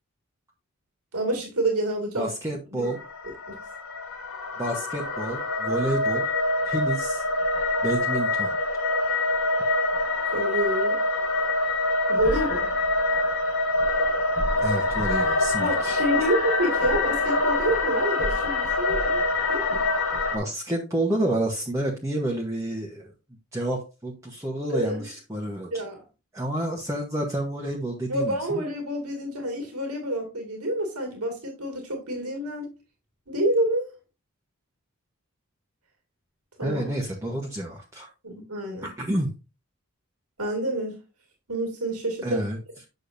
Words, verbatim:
Ama şıkta da genelde çok... Basketbol, basketbol, voleybol, tenis, badminton. Söylüyorum. Voleybol. Evet, voleybol. Sinek. Şey değil mi peki ya? Basketbol değil mi? Basketbolda da var aslında. Yok, niye böyle bir cevap bu, bu soruda da evet. yanlışlık var evet. Ya. Ama sen zaten voleybol dediğin için. Ama voleybol dedince hani ilk voleybol akla geliyor ama sanki basketbolda çok bildiğimden değil ama. Tamam. Evet neyse doğru cevap. Aynen. Ben de mi? Bunu seni şaşırtıyorum. Evet.